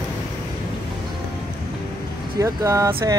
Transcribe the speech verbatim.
Chiếc uh, xe